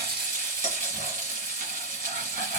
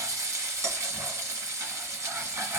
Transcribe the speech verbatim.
(no speech)